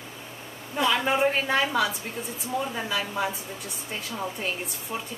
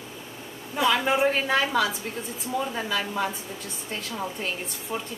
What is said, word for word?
No, I'm already nine months because it's more than nine months. The gestational thing is forty